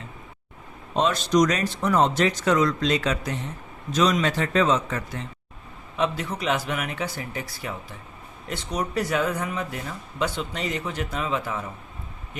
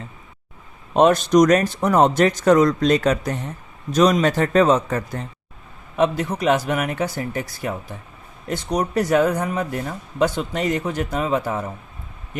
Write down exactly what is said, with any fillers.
और स्टूडेंट्स उन ऑब्जेक्ट्स का रोल प्ले करते हैं जो उन मेथड पे वर्क करते हैं। अब देखो क्लास बनाने का सिंटेक्स क्या होता है। इस कोड पे ज़्यादा ध्यान मत देना, बस उतना ही देखो जितना मैं बता रहा हूँ।